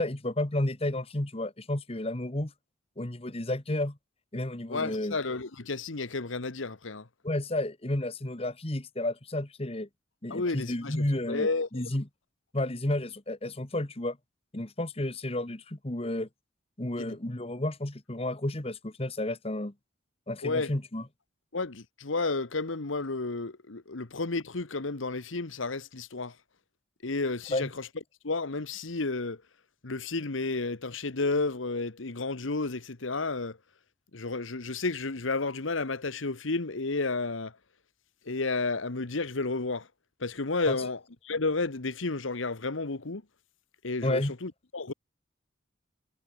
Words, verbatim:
et tu vois pas plein de détails dans le film, tu vois? Et je pense que L'Amour ouf, au niveau des acteurs et même au niveau Ouais, c'est de ça, le le casting, il y a quand même rien à dire après, hein. Ouais, ça et même la scénographie et cetera, tout ça, tu sais, les les Ah les oui, prises les de images, elles vue, sont heu, belles. les im enfin, les images, elles sont elles elles sont folles, tu vois? Et donc je pense que c'est le genre de truc où, heu, où, Il y a heu, où le revoir, je pense que je peux vraiment accrocher parce qu'au final, ça reste un un très bon Ouais. film, tu vois? Ouais, tu tu vois, heu, quand même, moi, le le le premier truc quand même dans les films, ça reste l'histoire et heu, si Ouais. j'accroche pas à l'histoire, même si, heu, le film est est un chef-d'œuvre, heu, est est grandiose et cetera, heu, j'aurais je je sais que je je vais avoir du mal à m'attacher au film et à et à à me dire que je vais le revoir. Parce que moi, Parce en vrai de vrai, des films, j'en regarde vraiment beaucoup et je Ouais. surtout